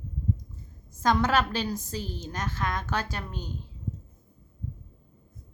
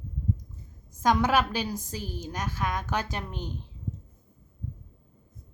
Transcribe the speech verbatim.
สำหรับเด่นสี่นะคะก็จะมี